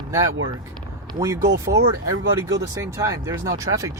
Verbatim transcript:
network. When you go forward, everybody go the same time. There's no traffic